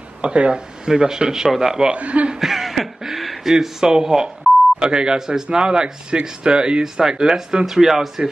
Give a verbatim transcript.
Okay, yeah, maybe I shouldn't show that, but it's so hot. Okay guys, so it's now like six thirty, it's like less than three hours till